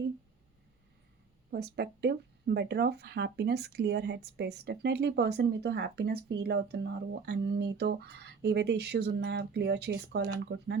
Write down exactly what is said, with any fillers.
Perspective, better of, happiness, clear head space. Definitely person మీతో happiness feel అవుతున్నారు and మీతో ఏవైతే ఇష్యూస్ ఉన్నాయో క్లియర్ చేసుకోవాలనుకుంటున్నాను.